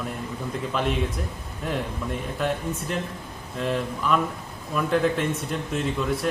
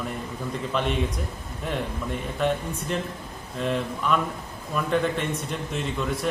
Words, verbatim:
মানে ওখান থেকে পালিয়ে গেছে। হ্যাঁ, মানে একটা ইনসিডেন্ট আনওয়ান্টেড একটা ইনসিডেন্ট তৈরি করেছে।